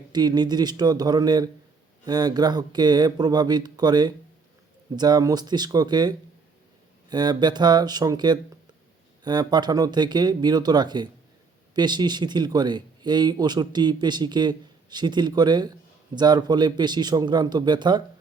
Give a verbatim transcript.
একটি নির্দিষ্ট ধরনের গ্রাহককে প্রভাবিত করে, যা মস্তিষ্ককে ব্যথা সংকেত পাঠানো থেকে বিরত রাখে, পেশি শিথিল করে। এই ওষুধটি পেশিকে শিথিল করে, যার ফলে পেশি সংক্রান্ত ব্যথা